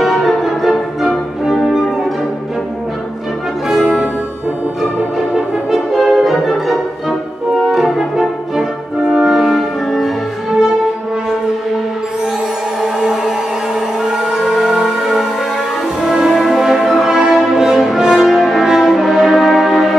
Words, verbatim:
(no speech)